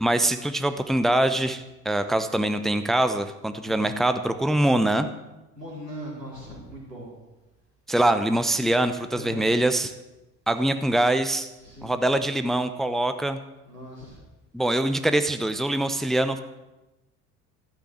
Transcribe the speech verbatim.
Mas se tu tiver oportunidade, eh, caso também não tenha em casa, quando tu tiver no mercado, procura um Monan, Monan, nossa, muito bom. sei lá, limão siciliano, frutas vermelhas, aguinha com gás, Sim, rodela de limão, coloca. nossa. Bom, eu indicaria esses dois, ou limão siciliano